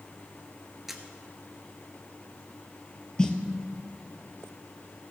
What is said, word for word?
(no speech)